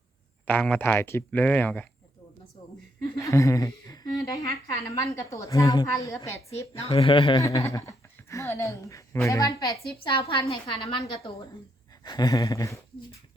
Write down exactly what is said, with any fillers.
ต่างมาถ่ายคลิปเลยเอากันกระโดดมาส่ง ได้ฮักค่าน้ำมันกระโดดเช้าพันเหลือแปดสิบเนาะ เมื่อหนึ่งในวันแปดสิบเช้าพันให้ค่าน้ำมันกระโดด